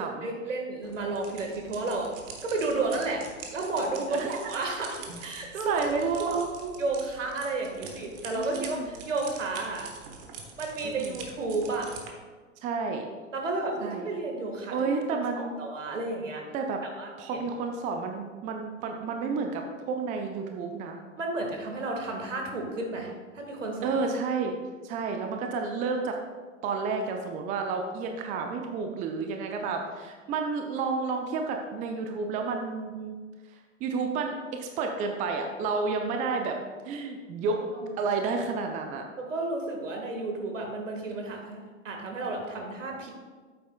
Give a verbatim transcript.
ได้เล่นมาลองทีละทีเพราะเราก็ไปดูดวงนั่นแหละแล้วหมอดูก็บอกว่าใส่ไปโยคะอะไรอย่างนี้สิแต่เราก็คิดว่าโยคะมันมีใน YouTube อ่ะใช่เราก็เลยแบบไม่ไปเรียนโยคะโอ๊ยแต่มันแต่ว่าอะไรอย่างเงี้ยแต่แบบพอมีคนสอนมันมันมันมันไม่เหมือนกับพวกใน YouTube นะมันเหมือนจะทำให้เราทำท่าถูกขึ้นไหมถ้ามีคนสอนเออใช่ใช่แล้วมันก็จะเริ่มจากตอนแรกอย่างสมมติว่าเราเอียงขาไม่ถูกหรือยังไงก็ตามมันลองลองเทียบกับใน YouTube แล้วมัน YouTube มันเอ็กซ์เพิร์ทเกินไปอ่ะเรายังไม่ได้แบบยกอะไรได้ขนาดนั้นอ่ะแล้วก็รู้สึกว่าใน YouTube อ่ะมันบางทีมันทำอาจทำให้เราแบบทำท่าผิด